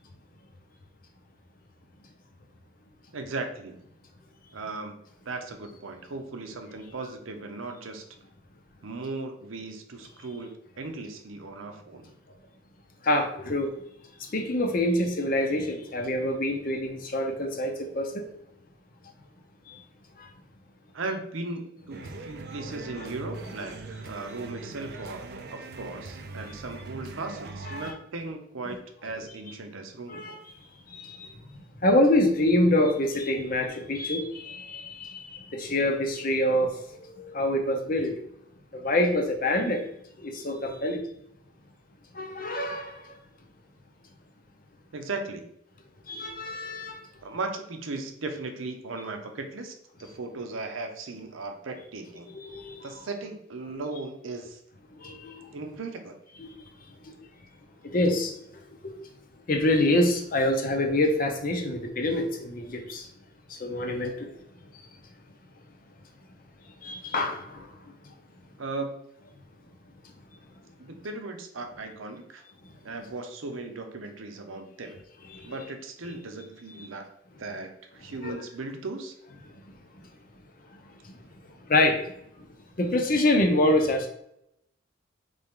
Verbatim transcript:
Exactly. Um, that's a good point. Hopefully, something positive and not just more ways to scroll endlessly on our phone. Ah, true. Speaking of ancient civilizations, have you ever been to any historical sites in person? I've been to few places in Europe, like uh, Rome itself, or, of course, and some old castles. Nothing quite as ancient as Rome, though. I've always dreamed of visiting Machu Picchu. The sheer mystery of how it was built and why it was abandoned is so compelling. Exactly. Uh, Machu Picchu is definitely on my bucket list. The photos I have seen are breathtaking. The setting alone is incredible. It is. It really is. I also have a weird fascination with the pyramids in Egypt. So monumental. Uh, the pyramids are iconic. I've watched so many documentaries about them, but it still doesn't feel like that humans built those. Right. The precision involved is as